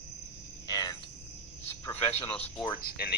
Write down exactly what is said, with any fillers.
And professional sports in the